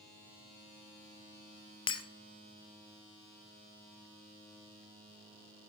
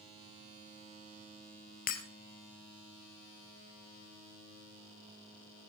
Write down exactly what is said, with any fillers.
(no speech)